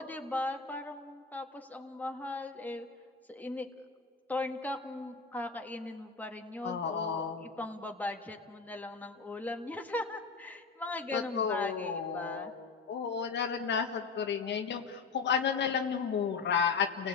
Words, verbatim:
'Di ba parang tapos ang mahal, eh, sa ini torn ka kung kakainin mo pa rin yun o Oo. ipangba-budget mo na lang ng ulam niyo sa mga gano'ng bagay ba? Totoo. Oo, naranasan ko rin 'yan, yung kung ano na lang yung mura at